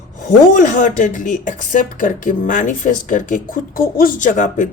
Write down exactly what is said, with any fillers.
whole heartedly accept करके, manifest करके खुद को उस जगह पे